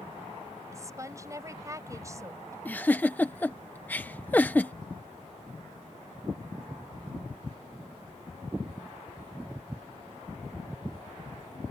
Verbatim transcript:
Sponge in every package, so.